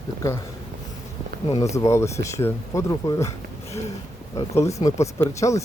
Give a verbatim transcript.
яка ну, називалася ще подругою. Колись ми посперечалися.